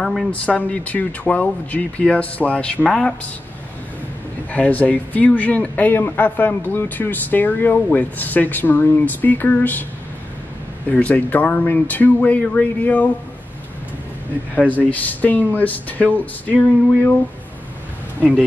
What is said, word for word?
Garmin seventy-two twelve G P S slash maps. It has a Fusion A M F M Bluetooth stereo with six marine speakers. There's a Garmin two-way radio. It has a stainless tilt steering wheel and a